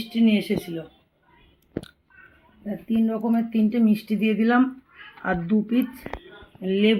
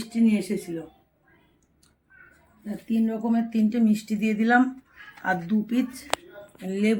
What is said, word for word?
মিষ্টি নিয়ে এসেছিল, তিন রকমের তিনটে মিষ্টি দিয়ে দিলাম আর দু পিস লেবু।